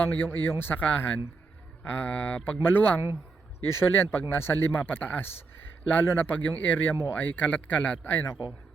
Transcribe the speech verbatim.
yung iyong sakahan, uh, pag maluwang, usually yan pag nasa lima pataas, lalo na pag yung area mo ay kalat-kalat, ay nako,